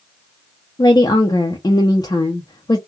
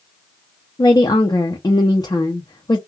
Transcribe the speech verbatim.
Lady Ongar, in the meantime, was